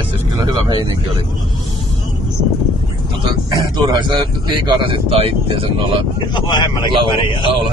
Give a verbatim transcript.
Kyllä hyvä meininki oli. Mutta turha sitä liikaa rasittaa itseänsä noilla lauluilla.